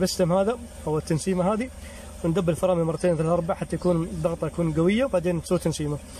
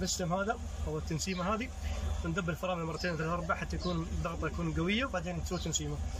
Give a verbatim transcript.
البستم هذا او التنسيمه هذه، وندب الفرامل مرتين ثلاث اربع حتى يكون الضغطه تكون قويه، وبعدين نسوي تنسيمه.